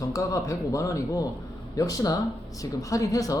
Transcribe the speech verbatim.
정가가 백오만 원이고 역시나 지금 할인해서